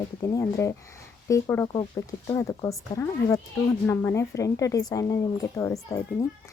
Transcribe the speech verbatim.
ಆಗಿದ್ದೀನಿ, ಅಂದರೆ ಟೀ ಕೊಡೋಕೆ ಹೋಗಬೇಕಿತ್ತು. ಅದಕ್ಕೋಸ್ಕರ ಇವತ್ತು ನಮ್ಮ ಮನೆ ಫ್ರಂಟ್ ಡಿಸೈನ್ನ ನಿಮಗೆ ತೋರಿಸ್ತಾ ಇದ್ದೀನಿ.